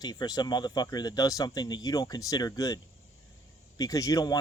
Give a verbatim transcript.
for some motherfucker that does something that you don't consider good because you don't want